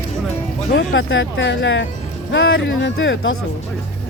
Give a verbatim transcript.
õpetajatele vääriline töötasu.